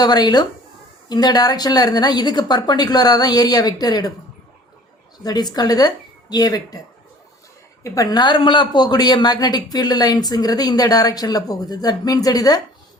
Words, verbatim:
வரையிலும் இந்த டைரக்ஷனில் இருந்ததுன்னா இதுக்கு பர்பண்டிகுலராக தான் ஏரியா வெக்டர் எடுப்போம். So that is called the A vector. இப்போ நார்மலாக போகக்கூடிய மேக்னெட்டிக் ஃபீல்டு லைன்ஸுங்கிறது இந்த டைரக்ஷனில் போகுது. தட் மீன்ஸ் தட் இது